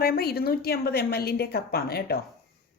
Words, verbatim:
പറയുമ്പോൾ ഇരുന്നൂറ്റി അമ്പത് എം എല്ലിൻ്റെ കപ്പാണ് കേട്ടോ.